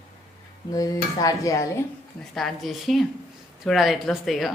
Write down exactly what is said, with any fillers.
Start చేయాలి. Start చేసి చూడాలి ఎట్లా వస్తాయి. ఇక